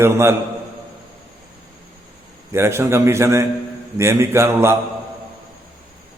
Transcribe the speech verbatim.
തീർന്നാൽ ഇലക്ഷൻ കമ്മീഷനെ നിയമിക്കാനുള്ള